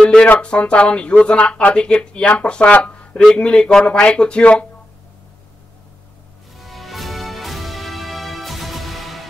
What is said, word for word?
प्रेरक सञ्चालन योजना अधिकृत याम प्रसाद रेग्मीले गर्नुभएको थियो।